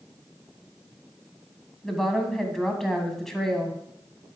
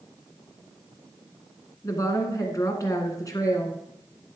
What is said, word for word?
The bottom had dropped out of the trail.